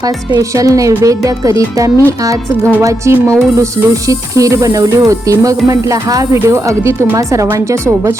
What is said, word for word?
Special नैवेद्याकरिता मी आज गव्हाची मऊ लुसलुशीत खीर बनवली होती। मग म्हटलं हा व्हिडिओ अगदी तुम्हा सर्वांच्या सोबत